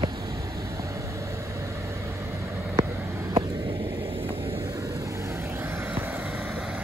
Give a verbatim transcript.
(no speech)